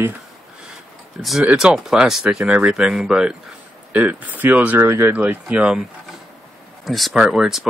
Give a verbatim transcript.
It's it's all plastic and everything, but it feels really good. Like um, this part where it's supposed